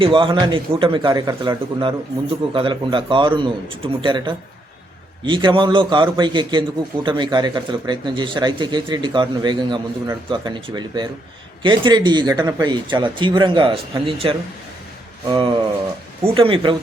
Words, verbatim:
వాహనాన్ని కూటమి కార్యకర్తలు అడ్డుకున్నారు. ముందుకు కదలకుండా కారును చుట్టుముట్టారట. ఈ క్రమంలో కారుపైకి ఎక్కేందుకు కూటమి కార్యకర్తలు ప్రయత్నం చేశారు. అయితే కేతిరెడ్డి కారును వేగంగా ముందుకు నడుపుతూ అక్కడి నుంచి వెళ్ళిపోయారు. కేతిరెడ్డి ఈ ఘటనపై చాలా తీవ్రంగా స్పందించారు. కూటమి ప్రభుత్వం